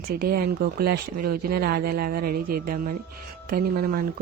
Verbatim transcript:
Next day and Gokulashtami రోజున రాధలాగా ready చేద్దామని. కానీ మనం అనుకు